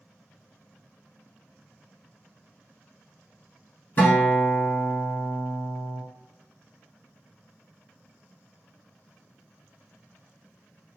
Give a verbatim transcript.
(no speech)